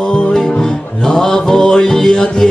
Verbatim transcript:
La voglia di